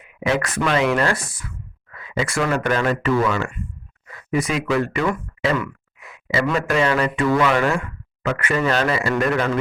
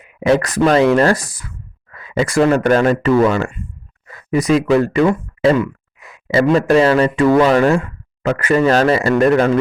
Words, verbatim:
X minus X one എത്രയാണ്? To ആണ്. Is equal to M. M എത്രയാണ്? To ആണ്. പക്ഷെ ഞാൻ എൻ്റെ ഒരു